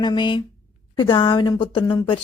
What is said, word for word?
പിതാവിനും പുത്രനും